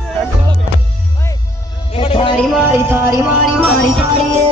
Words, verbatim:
थारी मारी थारी मारी मारी थारी